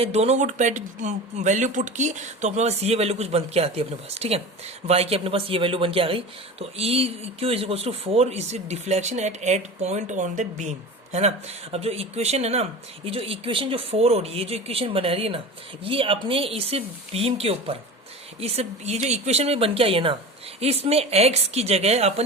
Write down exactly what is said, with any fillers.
दोनों would PAT value put की तो अपने पास ये वैल्यू कुछ बन के आती है अपने पास, ठीक है, वाई की अपने पास ये वैल्यू बन के आ गई। तो E Q is equals to four is deflection at eight point on the beam, है ना। अब जो इक्वेशन है ना, ये जो इक्वेशन जो फोर हो रही है, ये जो इक्वेशन बना रही है ना, ये अपने इस बीम के ऊपर इस ये जो इक्वेशन में बन के आई है ना, इसमें एक्स की जगह अपन